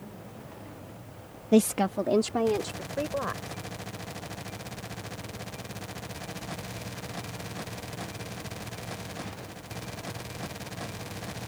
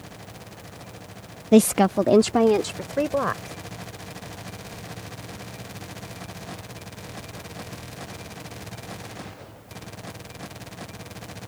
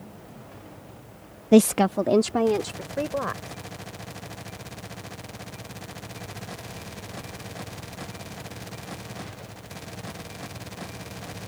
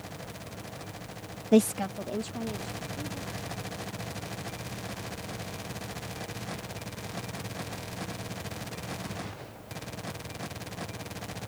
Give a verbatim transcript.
They scuffled inch by inch for three blocks.